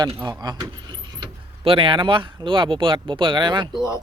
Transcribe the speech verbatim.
ออกเอาเปิดแหนนะบ่หรือว่าบ่เปิดบ่เปิดก็ได้มั้ง